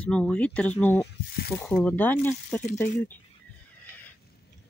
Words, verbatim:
Знову вітер, знову похолодання передають.